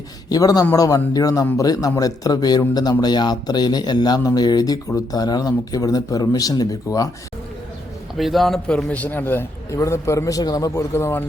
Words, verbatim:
ഇവിടെ നമ്മുടെ വണ്ടിയുടെ നമ്പർ, നമ്മൾ എത്ര പേരുണ്ട് നമ്മുടെ യാത്രയിൽ എല്ലാം നമ്മൾ എഴുതി കൊടുത്താലാണ് നമുക്ക് ഇവിടുന്ന് പെർമിഷൻ ലഭിക്കുക. അപ്പോൾ ഇതാണ് പെർമിഷൻ കണ്ടത്. ഇവിടുന്ന് പെർമിഷൻ നമ്മൾ കൊടുക്കുന്ന വണ്ടി